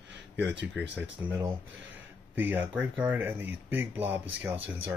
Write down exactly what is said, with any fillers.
The other two grave sites in the middle. The uh, grave guard and the big blob of skeletons are